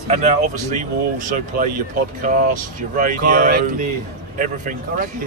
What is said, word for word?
And now, obviously, we'll also play your podcast, your radio, correctly, everything. Correctly.